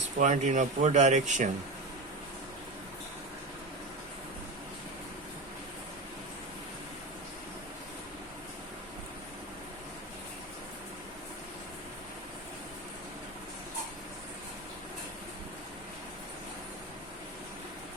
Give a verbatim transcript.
point in upward direction.